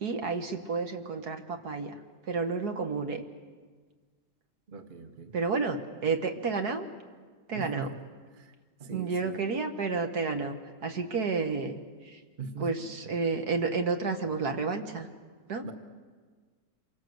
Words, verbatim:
y ahí sí puedes encontrar papaya, pero no es lo común, ¿eh? Ok, ok. Pero bueno, eh, te, te he ganado, te he ganado. Sí, Yo no sí. quería, pero te he ganado. Así que, pues, eh, en, en otra hacemos la revancha, ¿no? Va.